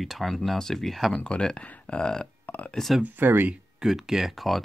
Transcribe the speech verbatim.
times now, so if you haven't got it, uh, it's a very good gear card.